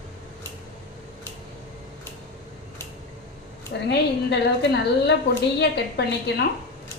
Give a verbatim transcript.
பாருங்க, இந்த அளவுக்கு நல்லா பொடியாக கட் பண்ணிக்கணும்.